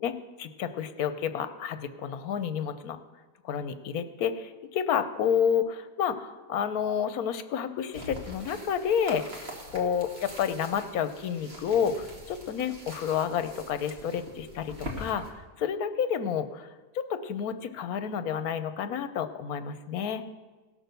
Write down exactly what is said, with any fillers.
ね、ちっちゃくしておけば、端っこの方に荷物のところに入れていけば、こう、まあ、あの、その宿泊施設の中で、こう、やっぱりなまっちゃう筋肉を、ちょっとね、お風呂上がりとかでストレッチしたりとか、それだけでも、ちょっと気持ち変わるのではないのかなと思いますね。